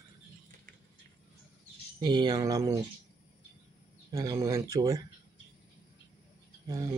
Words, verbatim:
Ni yang lama. Yang lama hancur eh. Yang